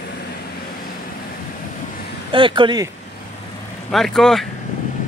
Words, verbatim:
Eccoli, Marco.